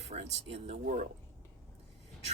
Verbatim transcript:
difference in the world.